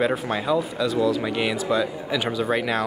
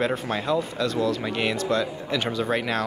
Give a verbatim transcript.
better for my health as well as my gains, but in terms of right now,